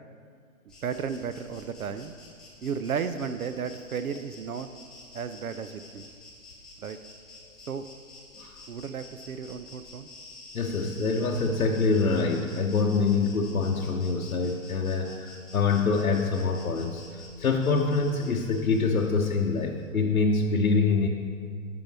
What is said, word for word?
better and better all the time, you realize one day that failure is not as bad as you think, right? So would you like to share your own thoughts on? Yes, yes, that was exactly right. I got many good points from your side, and uh, I want to add some more points. Self confidence is the key to success in life. It means believing in